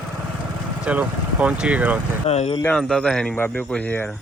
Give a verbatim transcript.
ਚਲੋ ਪਹੁੰਚ ਗਏ ਕਰੋ ਉੱਥੇ। ਹਾਂ ਜੋ ਲਿਆਂਦਾ ਤਾਂ ਹੈ ਨਹੀਂ ਬਾਬੇ ਕੁਛ ਯਾਰ।